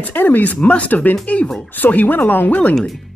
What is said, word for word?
Its enemies must have been evil, so he went along willingly.